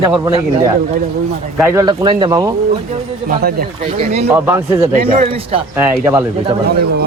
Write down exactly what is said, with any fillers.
করবো না কিন্তু গাইডওয়ালটা কোন মামু মাথায় দিয়ে বাংসে যেটা হ্যাঁ এটা ভালো এটা ভালো